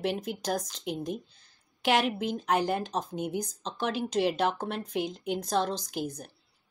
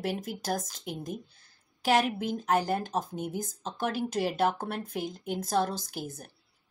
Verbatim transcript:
benefit trust in the Caribbean island of Nevis, according to a document filed in Soros' case.